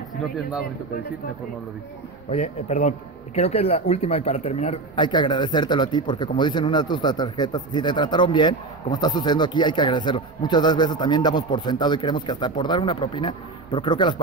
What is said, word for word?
Si no tienes nada bonito que decir, mejor no lo dices. Oye, eh, perdón, creo que es la última y para terminar hay que agradecértelo a ti porque como dicen una de tus tarjetas, si te trataron bien, como está sucediendo aquí, hay que agradecerlo. Muchas veces también damos por sentado y creemos que hasta por dar una propina, pero creo que las